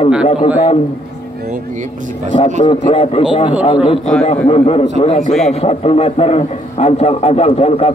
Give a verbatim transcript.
lakukan satu dua tiga, Anggit sudah mundur kira-kira satu meter, ancang-ancang dan